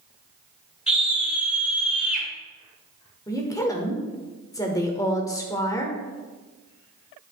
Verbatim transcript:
"Will you kill him?" said the old squire.